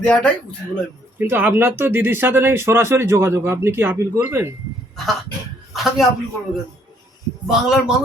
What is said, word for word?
দেওয়াটাই উচিত বলে আমি বলি। কিন্তু আপনার তো দিদির সাথে নাকি সরাসরি যোগাযোগ, আপনি কি আপিল করবেন? আমি আপিল করবো কেন? বাংলার মানুষ